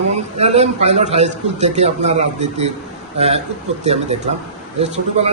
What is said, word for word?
L M pilot high school থেকে আপনার রাজনীতির উৎপত্তি আমি দেখলাম ছোটবেলা